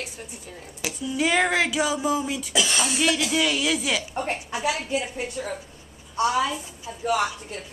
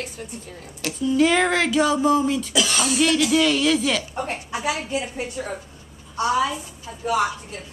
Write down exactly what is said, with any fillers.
It's never a dull moment on day to day, is it? Okay, I gotta get a picture of. I have got to get a picture.